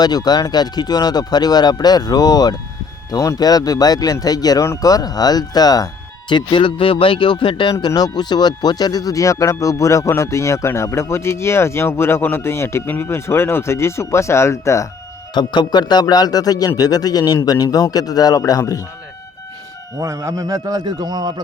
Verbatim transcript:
બાજુ કારણ કે આજ ખીચવાનો તો ફરીવાર આપણે રોડ. તો હું પેલા બાઇક લઈને થઈ ગયા રોણકર હાલતા. સીધ પેલું ભાઈ બાઇક એવું ફેટાયું કે ન પૂછે વાત પહોંચાડી દીધું. જ્યાં કણ આપણે ઊભું રાખવાનું હતું અહીંયા કણ આપણે પહોંચી ગયા. જ્યાં ઊભું રાખવાનું હતું અહીંયા ટિફિન બીફિન છોડીને એવું થઈ જઈશું પાછા હાલતા. ખપ ખપ કરતા આપણે હાલતા થઈ ગયા ને ભેગા થઈ ગયા. નીંદ પર નીંદ હું કહેતો ચાલો આપણે સાંભળી. અમે મેં પેલા કીધું કે આપણે